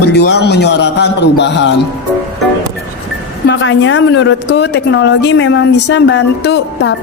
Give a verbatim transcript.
berjuang menyuarakan perubahan. Makanya menurutku teknologi memang bisa bantu, tapi